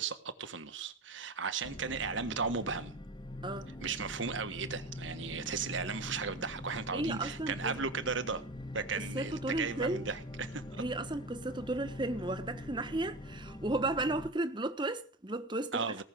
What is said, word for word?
سقطته في النص عشان كان الاعلان بتاعه مبهم اه مش مفهوم قوي ايه ده، يعني تحس الاعلان ما فيهوش حاجه بتضحك واحنا هي متعودين اصلا كان قبله كده رضا فكان قصته انت طول جاي بقى من الفيلم ضحك. هي اصلا قصته طول الفيلم واخداك في ناحيه، وهو بقى بقى اللي هو فكره بلوت تويست بلوت تويست في اه الاخر.